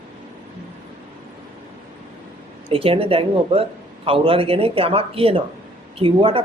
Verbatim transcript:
ඒ කියන්නේ දැන් ඔබ කවුරු හරි කෙනෙක් යමක් කියනවා. කිව්වට